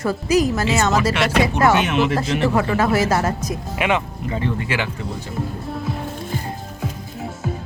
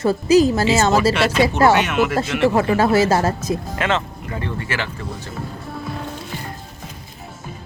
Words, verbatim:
সত্যি মানে আমাদের কাছে একটা অপ্রত্যাশিত ঘটনা হয়ে দাঁড়াচ্ছে। গাড়ি ওদিকে রাখতে বলছে।